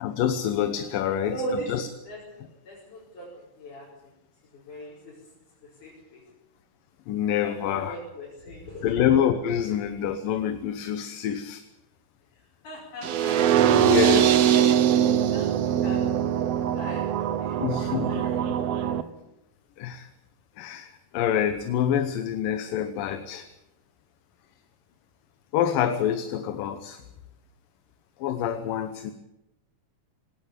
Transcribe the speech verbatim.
I'm just so logical, right? No, I'm this just there's there's no judgment here. Actually, this is a very this is this is a safe space. Our never. environment we're safe. The level of listening does not make me feel safe. Yes. That's that's that is a serious one. All right, moving to the next uh, badge. What's hard for you to talk about? What's that one thing?